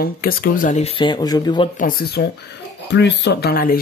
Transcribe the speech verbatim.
Qu'est-ce que vous allez faire aujourd'hui? Votre pensée sont plus dans la légèreté.